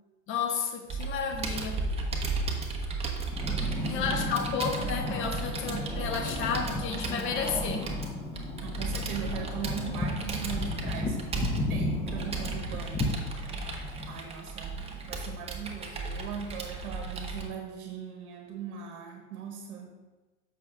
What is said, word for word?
Nossa, que maravilha. Relaxar um pouco, né? Pegar o final de semana pra relaxar, que a gente vai merecer. Ah, com certeza, eu quero tomar um quarto de trás. Bem, pra não tomar um banho. Ai, nossa, vai ser maravilhoso. Eu adoro aquela luz geladinha do mar. Nossa.